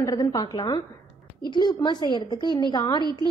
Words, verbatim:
பண்றதுன்னு பார்க்கலாம். இட்லி உப்புமா செய்யறதுக்கு இன்னைக்கு ஆறு இட்லி